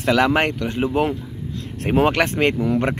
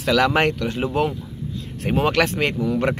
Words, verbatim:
Salamat, terus lubong. Sa imo mga classmate, mong